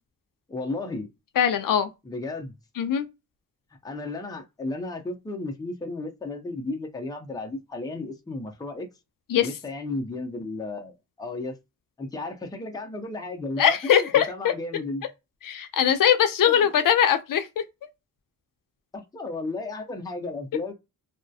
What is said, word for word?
والله. فعلا اه. بجد. مهم. انا اللي انا اللي انا شفته ان في فيلم لسه نازل جديد لكريم عبد العزيز حاليا اسمه مشروع اكس. يس. لسه يعني بينزل. اه يس. انت عارفه، شكلك عارفه كل حاجه اللي هو متابعه جامد انت. انا سايبه الشغل وبتابع افلام. والله احسن حاجه الافلام.